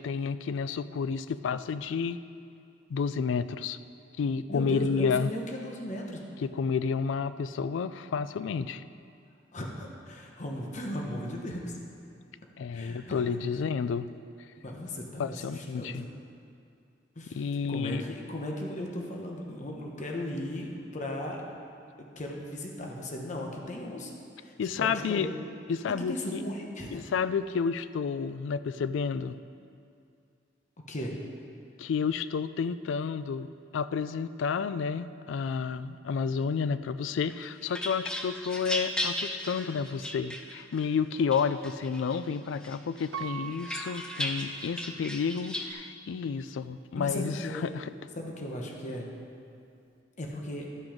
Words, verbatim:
tem aqui, né, sucuris que passa de doze metros, que comeria, que comeria uma pessoa facilmente. Oh, pelo amor de Deus. É, eu tô lhe dizendo. Mas você tá facilmente. E... Como é, que, como é que eu tô falando? Não, eu quero ir pra... Eu quero visitar. Você, não, aqui tem uns. E sabe, e sabe, o que, e sabe o que eu estou, né, percebendo? O quê? Que eu estou tentando apresentar, né, a Amazônia, né, para você, só que eu acho que eu estou é, assustando, né, você. Meio que olha, você não vem para cá porque tem isso, tem esse perigo e isso. Mas sabe, sabe o que eu acho que é? É porque